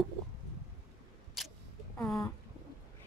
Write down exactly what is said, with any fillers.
Ờ.